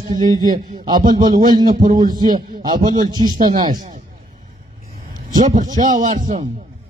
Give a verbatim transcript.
leydi, abal bol oğlunu pırvırsı, abal ol çişten açtı. Çöpür çağı varsın.